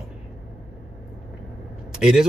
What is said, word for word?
It is